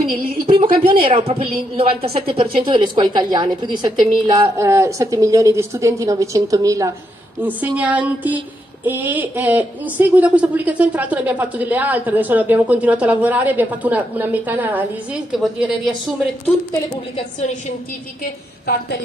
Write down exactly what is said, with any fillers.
Quindi il primo campione era proprio il novantasette per cento delle scuole italiane, più di sette milioni di studenti, novecentomila insegnanti, e eh, in seguito a questa pubblicazione tra l'altro ne abbiamo fatto delle altre, adesso abbiamo continuato a lavorare, abbiamo fatto una, una meta-analisi, che vuol dire riassumere tutte le pubblicazioni scientifiche fatte